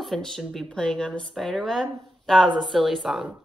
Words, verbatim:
Elephants shouldn't be playing on a spider web. That was a silly song.